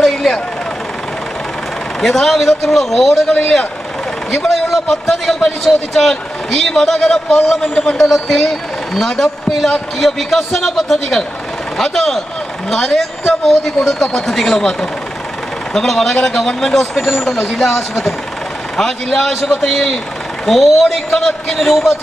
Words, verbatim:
ഇല്ല, യഥാവിധത്തിലുള്ള റോഡുകളില്ല. ഇവിടെയുള്ള പദ്ധതികൾ പരിശോധിച്ചാൽ ഈ വടകര പാർലമെന്റ് മണ്ഡലത്തിൽ നടപ്പിലാക്കിയ വികസന പദ്ധതികൾ അത് നരേന്ദ്രമോദി കൊടുത്ത പദ്ധതികൾ മാത്രമാണ്. നമ്മുടെ വടകര ഗവൺമെന്റ് ഹോസ്പിറ്റൽ ഉണ്ടല്ലോ, ജില്ലാ ആശുപത്രി. ആ ജില്ലാ ആശുപത്രിയിൽ കോടിക്കണക്കിന് രൂപ